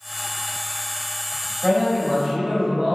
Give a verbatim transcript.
Right now, we want you to move on.